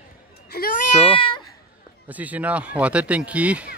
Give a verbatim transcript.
So, das ist in einer Watertanki